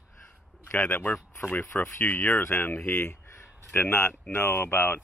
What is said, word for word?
guy that worked for me for a few years, and he did not know about